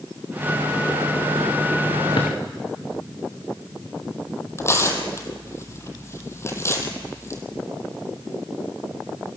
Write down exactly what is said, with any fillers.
(no speech)